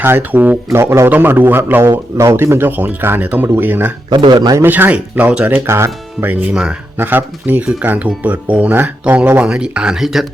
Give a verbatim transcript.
ทายถูกเราเราต้องมาดูครับเราเราที่เป็นเจ้าของอีกาเนี่ยต้องมาดูเองนะระเบิดไหมไม่ใช่เราจะได้การ์ดใบนี้มานะครับนี่คือการถูกเปิดโปงนะต้องระวังให้ดีอ่านให้ชัด